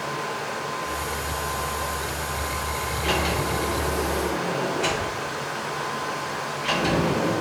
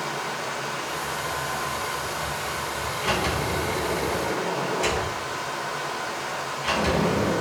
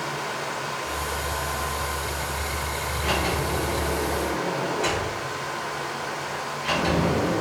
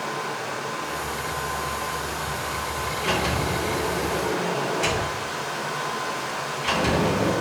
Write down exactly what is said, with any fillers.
(no speech)